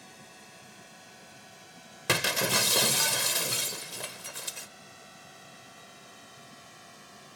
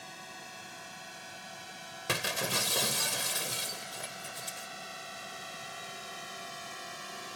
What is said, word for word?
(no speech)